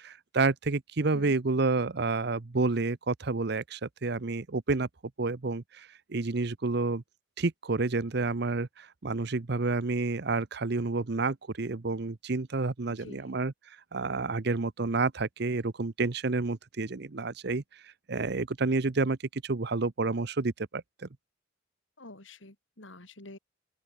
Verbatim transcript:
তার থেকে কিভাবে এগুলা আ বলে, কথা বলে একসাথে আমি ওপেন আপ হবো এবং এই জিনিসগুলো ঠিক করে যাতে আমার মানসিকভাবে আমি আর খালি অনুভব না করি এবং চিন্তাভাবনা জি। জানি আমার আ আগের মতো না থাকে, এরকম টেনশনের মধ্যে দিয়ে জানি না যাই। অ্যা এগুটা নিয়ে যদি আমাকে কিছু ভালো পরামর্শ দিতে পারতেন। অবশ্যই। না আসলে